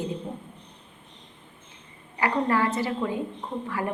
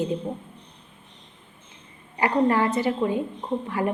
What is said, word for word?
দেব। এখন নাড়াচাড়া করে খুব ভালো